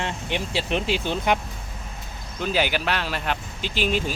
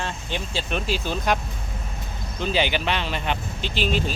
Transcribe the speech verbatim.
เอ็ม เจ็ดศูนย์สี่ศูนย์ ครับรุ่นใหญ่กันบ้างนะครับที่จริงมีถึง